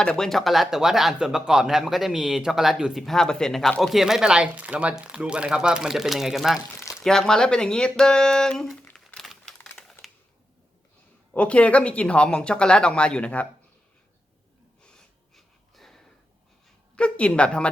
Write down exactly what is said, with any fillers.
ดับเบิลช็อกโกแลตแต่ว่าถ้าอ่านส่วนประกอบนะครับมันก็จะมีช็อกโกแลตอยู่ สิบห้าเปอร์เซ็นต์ นะครับโอเคไม่เป็นไรเรามาดูกันนะครับว่ามันจะเป็นยังไงกันบ้างแกะออกมาแล้วเป็นอย่างนี้ตึงโอเคก็มีกลิ่นหอมของช็อกโกแลตออกมาอยู่นะครับก็กลิ่นแบบธรรมดา